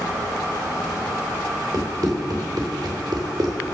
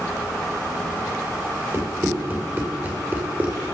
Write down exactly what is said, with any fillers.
(no speech)